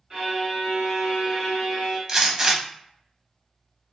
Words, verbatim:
(no speech)